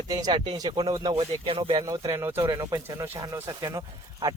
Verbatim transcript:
त्र्याऐंशी अठ्ठ्याऐंशी एकोणनव्वद नव्वद एक्क्याण्णव ब्याण्णव त्र्याण्णव चौऱ्याण्णव पंच्याण्णव शहाण्णव सत्त्याण्णव